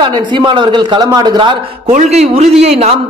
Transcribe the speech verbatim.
அண்ணன் சீமான் அவர்கள் களமாடுகிறார். கொள்கை உறுதியை நாம்